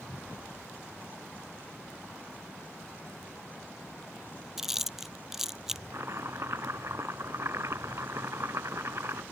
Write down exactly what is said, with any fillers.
(no speech)